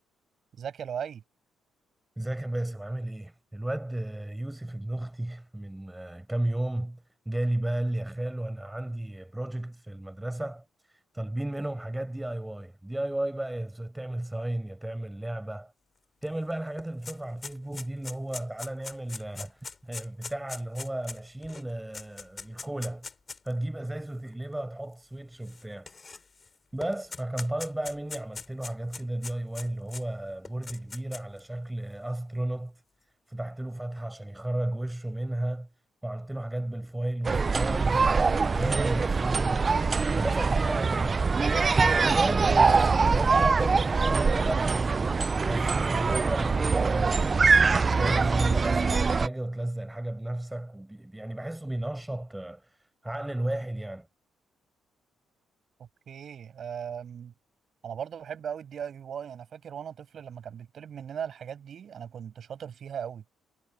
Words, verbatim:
ازيك يا لؤي؟ ازيك يا باسم؟ عامل ايه؟ الواد آه، يوسف ابن اختي من آه، كام يوم جالي بقى قال لي يا خالو انا عندي بروجكت في المدرسه، طالبين منهم حاجات دي اي واي دي اي واي بقى، يا تعمل ساين يا تعمل لعبه، تعمل بقى الحاجات اللي بتشوفها على الفيسبوك دي، اللي هو تعالى نعمل آه، آه، بتاع اللي هو ماشين آه، الكولا، فتجيب ازايز وتقلبها وتحط سويتش وبتاع. بس فكان طالب بقى مني، عملت له حاجات كده دي اي واي، اللي هو بورد كبيره على شكل استرونوت، فتحت له فتحه عشان يخرج وشه منها، وعملت له حاجات بالفويل والفويل والالوان والرسوم، ورسمت له على البورد آه، حاجات بتتحرك، بس اللي هو آه، تخلي تمسك الحاجه وتلزق الحاجه بنفسك، وبي يعني بحسه بينشط آه، عقل الواحد يعني. اوكي. أم... انا برضه بحب قوي الدي اي واي. انا فاكر وانا طفل لما كان بيطلب مننا الحاجات دي انا كنت شاطر فيها قوي.